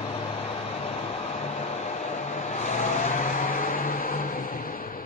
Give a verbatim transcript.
(no speech)